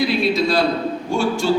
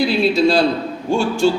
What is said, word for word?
Iringi dengan wujud